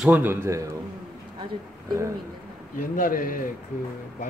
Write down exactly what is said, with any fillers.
좋은 존재예요. 음, 아주 내용이 있는. 옛날에 그